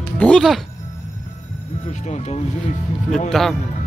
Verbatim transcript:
Bruder! Wie viel Stand? Da ist da.